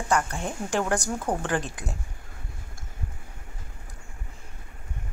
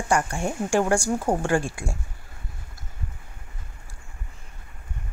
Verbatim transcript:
ताक आहे, तेवढंच मी खोबरं घेतलं आहे.